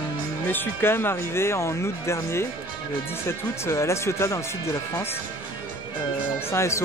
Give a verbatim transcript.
Mais je suis quand même arrivé en août dernier, le dix-sept août, à La Ciotat dans le sud de la France. Euh, c'est un S O